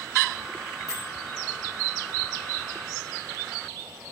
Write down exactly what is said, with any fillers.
(no speech)